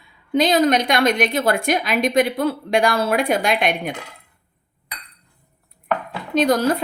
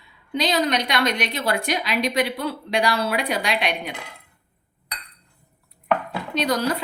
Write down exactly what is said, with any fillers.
നെയ്യ് ഒന്ന് മെൽറ്റാകുമ്പോൾ ഇതിലേക്ക് കുറച്ച് അണ്ടിപ്പരിപ്പും ബദാമും കൂടെ ചെറുതായിട്ട് അരിഞ്ഞത്. ഇനി ഇതൊന്ന്